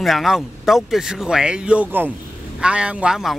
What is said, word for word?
养ông tốt cho sức khỏe vô cùng. Ai ăn quả mọng